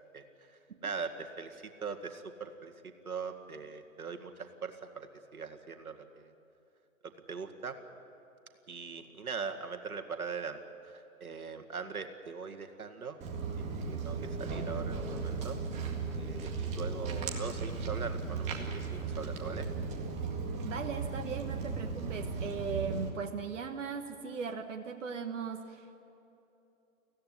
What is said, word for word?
Eh, nada, te felicito, te súper felicito, te, te doy muchas fuerzas para que sigas haciendo lo que, lo que te gusta y, y nada, a meterle para adelante. Eh, André, te voy dejando, eh, tengo que salir ahora en un momento eh, y luego, luego seguimos hablando, bueno, seguimos hablando, ¿vale? Vale, está bien, no te preocupes. Eh, pues me llamas, sí, de repente podemos